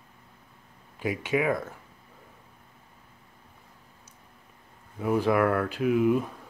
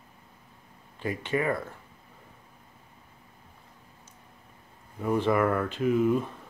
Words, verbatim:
Take care. Those are our two